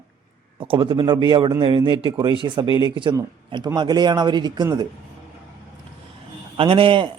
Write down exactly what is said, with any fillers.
ഉഖബത്ത് bin റബീഅ അവിടെ നിന്ന് എഴുന്നേറ്റ് ഖുറൈശി സഭയിലേക്ക് ചെന്നു. അല്പം അകലെയാണ് അവരിയ്ക്കുന്നത്. അങ്ങനെ